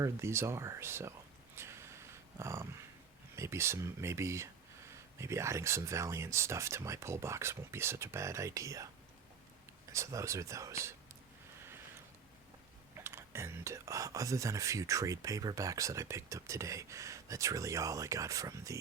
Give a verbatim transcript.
these are. So um, maybe some maybe maybe adding some Valiant stuff to my pull box won't be such a bad idea. And so those are those. And uh, other than a few trade paperbacks that I picked up today, that's really all I got from the